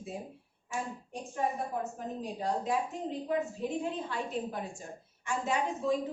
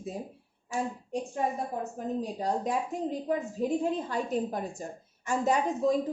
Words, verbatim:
them and extract the corresponding metal, that thing requires very very high temperature, and that is going to